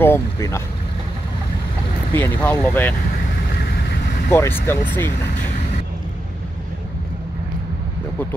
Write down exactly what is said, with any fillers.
kompina. Pieni Halloween koristelu siinäkin. Joku